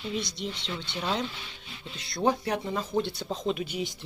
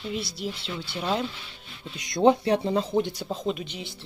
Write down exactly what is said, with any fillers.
Везде все вытираем. Вот еще пятна находятся по ходу действия.